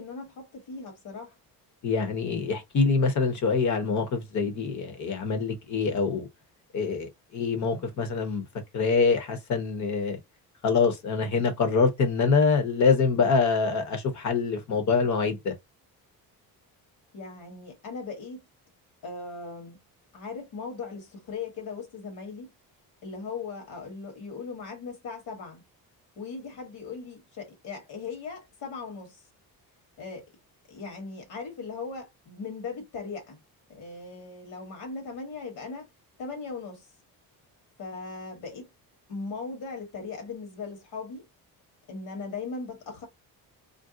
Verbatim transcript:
إن أنا أتحط فيها بصراحة. يعني احكي لي مثلًا شوية عن مواقف زي دي، آآ عمل لِك إيه أو آآ إيه موقف مثلًا فاكراه حاسة إن خلاص أنا هنا قررت إن أنا لازم بقى أشوف حل في موضوع المواعيد ده؟ يعني أنا بقيت آمم، عارف موضع للسخرية كده وسط زمايلي، اللي هو أقول له يقولوا ميعادنا الساعة سبعة وييجي حد يقول لي ش هي سبعة ونص آآ، يعني عارف اللي هو من باب التريقة، آآ، لو ميعادنا تمانية يبقى أنا تمانية ونص، فبقيت موضع للتريقة بالنسبة لصحابي، إن أنا دايمًا باتأخر